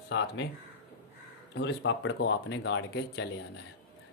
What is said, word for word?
साथ में, और इस पापड़ को आपने गाड़ के चले आना है।